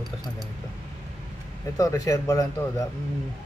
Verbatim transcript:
butas na ganito. Ito reserva lang to.